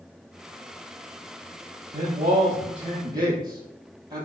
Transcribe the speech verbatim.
And walls, ten gates.